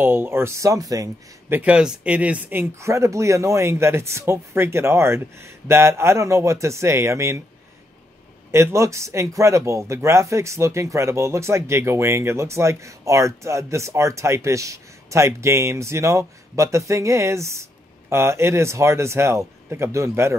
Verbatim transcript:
or something, because it is incredibly annoying that it's so freaking hard that I don't know what to say. I mean, it looks incredible. The graphics look incredible. It looks like Gigawing. It looks like art, uh, this R-type-ish type games, you know? But the thing is, uh, it is hard as hell. I think I'm doing better.